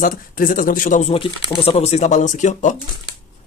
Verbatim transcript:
exata, trezentas gramas. Deixa eu dar um zoom aqui, vou mostrar pra vocês na balança aqui, ó, ó.